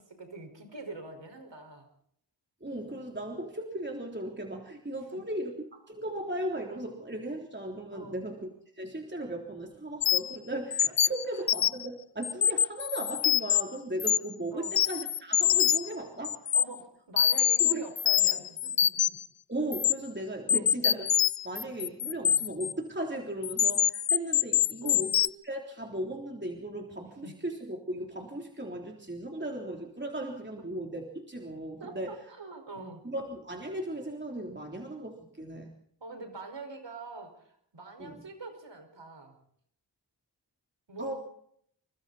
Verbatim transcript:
그러니까 되게 깊게 들어가긴 한다. 어, 그래서 난 홈쇼핑에서 저렇게 막, 이거 뿔이 이렇게 바뀐 거 봐봐요. 막 이러면서 이렇게 해주잖아. 그러면 어. 내가 그 이제 실제로 몇 번을 사봤어. 근데 속에서 봤는데, 아니, 뿔이 하나도 안 바뀐 거야. 그래서 내가 그거 먹을 어. 때까지 다 한 번 쪼개봤다? 어머, 만약에 뿔이 근데, 없다면. 어, 그래서 내가, 내 진짜, 만약에 뿔이 없으면 어떡하지? 그러면서 했는데, 이걸 어. 어떻게 다 먹었는데 이거를 반품시킬 수가 없고, 이거 반품시키면 완전 진성되는 거지. 그래가지고 그냥 뭐 냅뒀지 뭐. 근데, 어. 그런 만약에 중에 생각을 되게 많이 하는 것 같긴 해. 어, 근데 만약에가 마냥 응. 쓸데없진 않다. 뭐, 어,